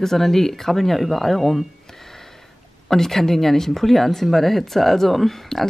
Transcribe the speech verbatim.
sondern die krabbeln ja überall rum. Und ich kann denen ja nicht einen Pulli anziehen bei der Hitze, also alles